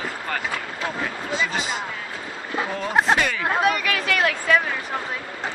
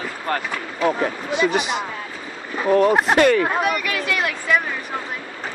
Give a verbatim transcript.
Class two. Okay. So just. Oh, okay. I thought you were gonna say like seven or something.